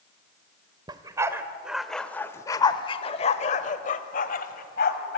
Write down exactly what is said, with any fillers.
(no speech)